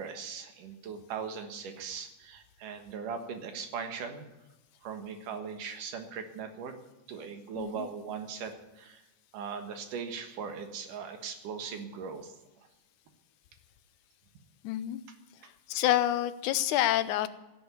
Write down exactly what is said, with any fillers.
in two thousand six, and the rapid expansion from a college centric network to a global one set uh, the stage for its uh, explosive growth. Mhm. So just to add up